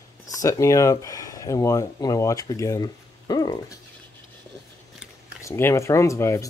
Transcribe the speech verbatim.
set me up and want my watch begin. Ooh. Some Game of Thrones vibes